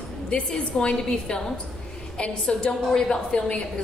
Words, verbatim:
This is going to be filmed, and so don't worry about filming it because